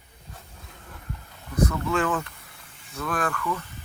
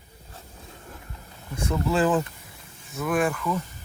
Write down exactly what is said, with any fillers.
особливо зверху.